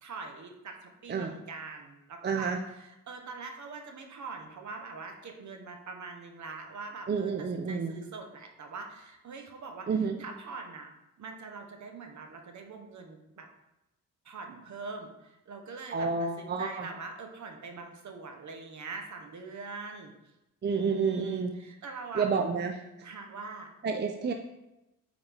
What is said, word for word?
ถอยจากช้อปปิงเหมือนเออ กัน แล้วกอ็ะแบบ ฮะ เออ ตอนแรกก็ว่าจะไม่ผ่อน เพราะว่าแบบว่าเก็บเงินมาประมาณหนึ่งแล้ว ว่าแบบ อืเออ ตัดสินใจอ ๆ ๆ ๆ ซื้อสดแหละ แต่ว่า เฮ้ย เขาบอกว่า อือฮึ ถ้าผ่อนน่ะ มันจะ เราจะได้เหมือนแบบเราจะได้วงเงินแบบผ่อนเพิ่ม เราก็เลยอ๋แบบตัดสินใจแบอ บว่า เออ ผ่อนไปบางส่วน อะไรอย่างเงี้ย สาม เดือน อือืม ม ๆ ๆ ๆ แต่เราออย่าะ บอกนะ ถามว่า ใช้ S-Pen